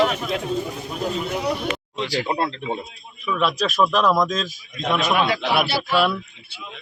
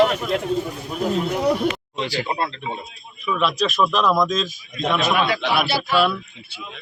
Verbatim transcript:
রাজ্যের সর্দার আমাদের বিধানসভা রাজ্জাক খান